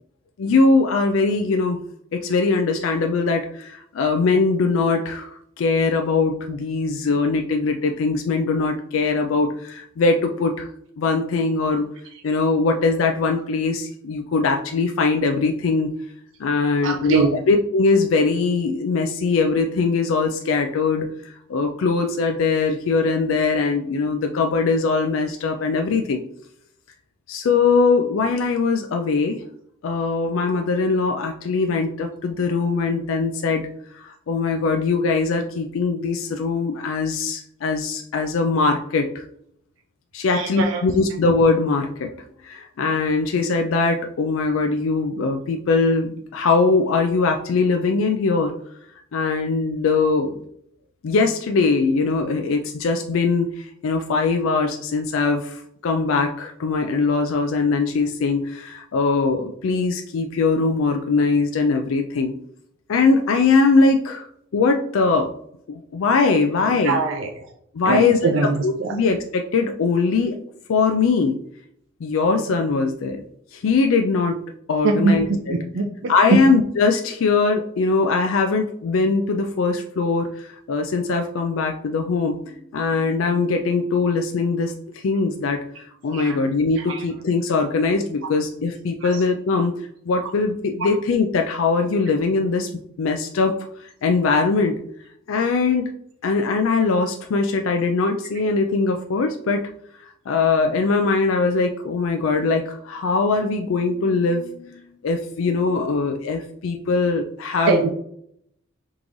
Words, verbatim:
You are very, you know, it's very understandable that uh, men do not care about these uh, nitty gritty things. Men do not care about where to put one thing, or you know, what is that one place you could actually find everything. And you know, Agree. everything is very messy, everything is all scattered. Uh, clothes are there here and there, and you know, the cupboard is all messed up and everything. So while I was away, uh, my mother-in-law actually went up to the room and then said, "Oh my God, you guys are keeping this room as as as a market." She actually used the word market, and she said that, "Oh my God, you uh, people, how are you actually living in here?" And uh, yesterday, you know, it's just been, you know, five hours since I've come back to my in-laws house, and then she's saying, "Oh, please keep your room organized and everything." And I am like, what the, why why Right. why Right. is it Correct. supposed to be expected only for me? Your son was there, he did not organize it. I am just here, you know, I haven't been to the first floor uh, since I've come back to the home, and I'm getting to listening these things that, oh my God, you need to keep things organized, because if people will come, what will be, they think that how are you living in this messed up environment? And and and I lost my shit. I did not say anything, of course, but uh, in my mind I was like, oh my God, like how are we going to live if, you know, uh, if people have, Same.